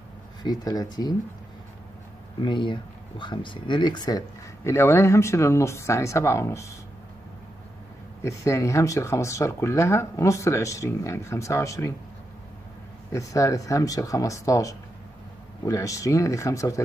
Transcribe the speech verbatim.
في تلاتين مية وخمسين. دي الاكسات. الاولاني همشي للنص يعني سبعة ونص، الثاني همشي الخمستاشر كلها ونص العشرين يعني خمسة وعشرين، الثالث همشي الخمستاشر والعشرين ادي خمسة وتلاتين.